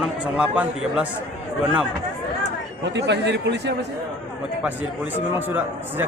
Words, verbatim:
nol delapan tiga belas dua puluh enam. Motivasi jadi polisi apa sih? Motivasi jadi polisi memang sudah sejak